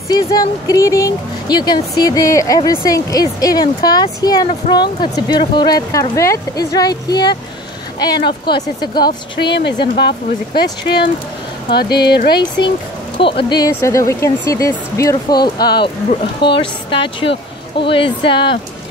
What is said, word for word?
Season greeting. You can see the everything is even cars here in the front. It's a beautiful red Corvette is right here, and of course it's a Gulfstream is involved with equestrian. Uh, the racing this so that we can see this beautiful uh, horse statue with uh,